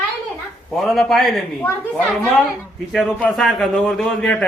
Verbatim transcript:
पोराला पाहिले मी, मग तिच्या रूपासारखा नवर दिवस भेटाय